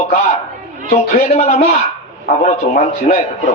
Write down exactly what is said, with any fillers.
Ka, chung thuê mà làm à? À, bọn chúng mang chỉ này,